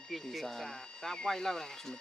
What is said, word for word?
tiền tiền cả ta quay lâu này